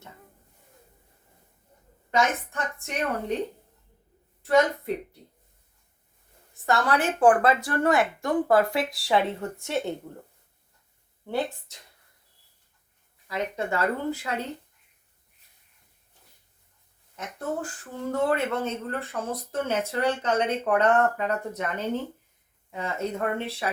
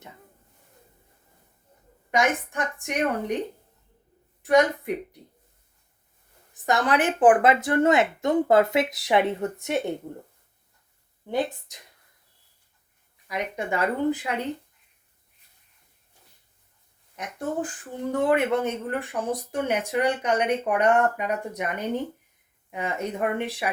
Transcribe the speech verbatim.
Price থাকছে only twelve fifty. সামারে পরবার জন্য একদম পারফেক্ট শাড়ি হচ্ছে এগুলো। নেক্সট আরেকটা দারুণ শাড়ি, এত সুন্দর, এবং এগুলো সমস্ত ন্যাচারাল কালারে করা, আপনারা তো জানেনই এই ধরনের শাড়ি